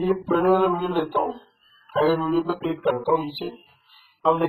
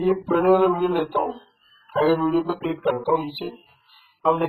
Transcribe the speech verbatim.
ये प्रणव मैं ले लेता हूँ, अगर वीडियो पर क्लिक करता हूँ नीचे। अब